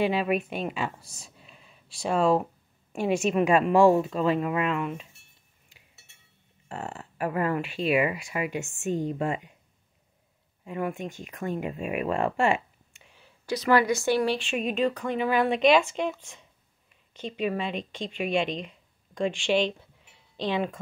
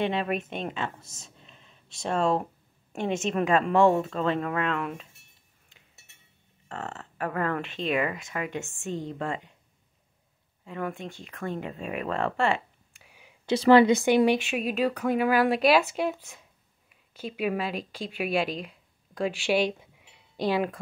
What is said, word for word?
and everything else. So, and it's even got mold going around, uh, around here. It's hard to see, but I don't think he cleaned it very well. But just wanted to say, make sure you do clean around the gaskets. Keep your Medi, keep your Yeti good shape and clean.